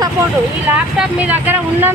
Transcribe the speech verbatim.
support ఈ laptop మీ దగ్గర ఉన్న